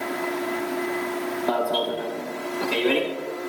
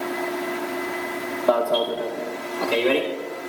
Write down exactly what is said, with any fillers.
That's how to do it. Okay, ready?